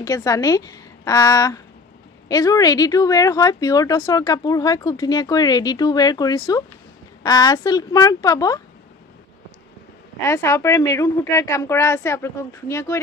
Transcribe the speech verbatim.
কে জানে এজোৰ ready to where হয় পিওর টসৰ কাপোৰ হয় খুব ধুনিয়াকৈ ৰেডি টু ওয়্যাৰ কৰিছো সিল্ক মার্ক পাবো চাও পাৰে মেৰুন হুটাৰ কাম কৰা আছে আপোনাক ধুনিয়াকৈ